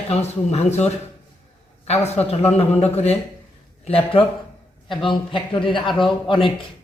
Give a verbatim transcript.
accounts ভাঙচুর, কাগজপত্র লণ্ডভণ্ড করে ল্যাপটপ এবং ফ্যাক্টরির আরও অনেক